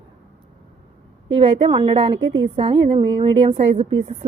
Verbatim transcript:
ఇవైతే వండడానికి తీసాను. ఇది మీడియం సైజు పీసెస్